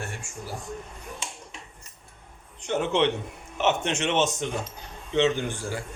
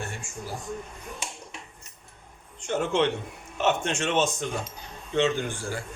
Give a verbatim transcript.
Şurada. Şöyle koydum. Hafiften şöyle bastırdım. Gördüğünüz üzere.